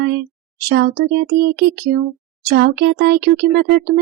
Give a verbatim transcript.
है। शाओ तो कहती है कि क्यों, चाओ कहता है क्योंकि मैं फिर तुम्हें